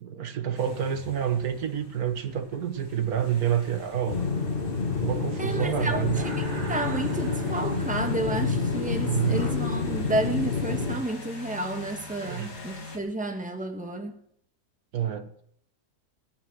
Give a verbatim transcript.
Acho que tá faltando isso no real, não tem equilíbrio, né? O time tá todo desequilibrado, não tem lateral, uma É, confusão mas é um danada. time que tá muito desfalcado. Eu acho que eles, eles vão, devem reforçar muito o Real nessa, nessa janela agora. É.